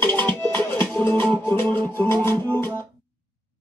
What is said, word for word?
(no speech)